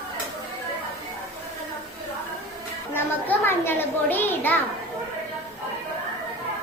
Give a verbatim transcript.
നമുക്ക് മഞ്ഞൾപ്പൊടി ഇടാം.